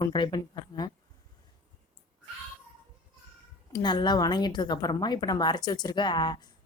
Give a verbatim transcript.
இருக்கும், ட்ரை பண்ணி பாருங்கள். நல்லா வணங்கிட்டதுக்கப்புறமா இப்போ நம்ம அரைச்சி வச்சுருக்க